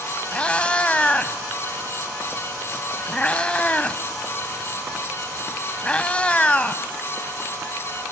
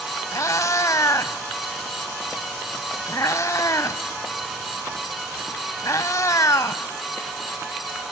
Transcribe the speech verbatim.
Ah!